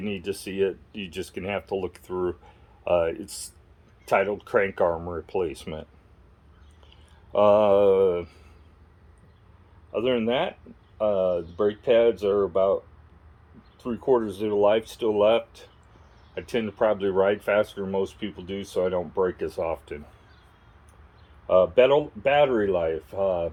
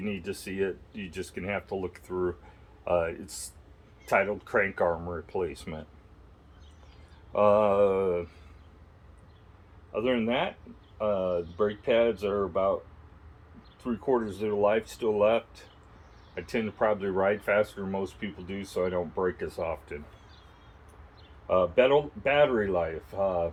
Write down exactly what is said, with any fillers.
need to see it, you're just gonna have to look through. Uh, it's titled Crank Arm Replacement. Uh, other than that, uh, the brake pads are about three quarters of the life still left. I tend to probably ride faster than most people do, so I don't brake as often. Uh, battery life. Uh,